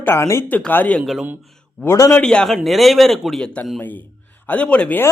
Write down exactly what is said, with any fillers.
அனைத்து காரியங்களும் உடனடியாக நிறைவேறக்கூடிய தன்மை. அதே போல வே